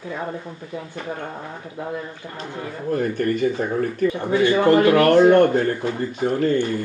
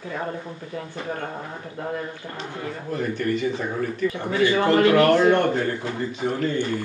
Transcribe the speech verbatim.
creare le competenze per, per dare delle alternative. L'intelligenza collettiva, cioè, avere il controllo delle condizioni